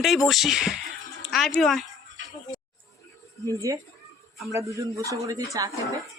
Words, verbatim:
এটাই বসি I P one. নিজে আমরা দুজন বসে পড়েছি চা খেতে।